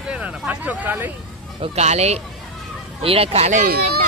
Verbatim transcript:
first ఒక కాలే ఒక కాలే ఈడ కాలే